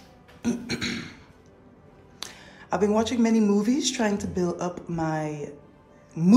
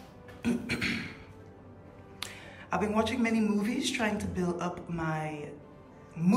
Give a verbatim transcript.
I've been watching many movies trying to build up my